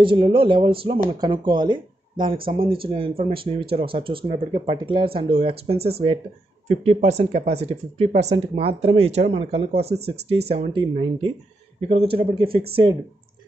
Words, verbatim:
పేజీలలో లెవెల్స్లో మనం కనుక్కోవాలి. దానికి సంబంధించిన ఇన్ఫర్మేషన్ ఏమి ఇచ్చారో ఒకసారి చూసుకున్నప్పటికీ particulars and expenses weight fifty percent capacity fifty పర్సెంట్కి మాత్రమే ఇచ్చారు. మనకు కనుక్కోవాల్సిన సిక్స్టీ సెవెంటీ నైంటీ. ఇక్కడికి వచ్చేటప్పటికి ఫిక్స్డ్